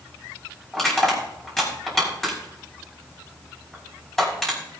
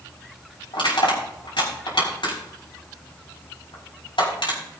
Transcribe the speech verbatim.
(no speech)